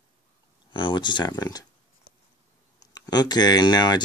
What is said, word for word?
Uh, what just happened? Okay, now I